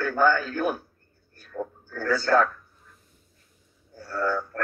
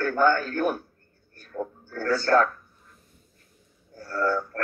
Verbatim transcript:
Прямая, и он, вот, рюкзак,